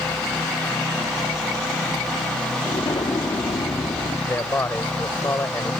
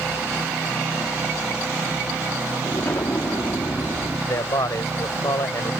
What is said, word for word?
Their bodies were falling and